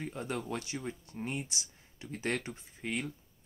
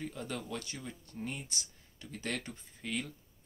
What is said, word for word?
every other virtue which needs to be there to feel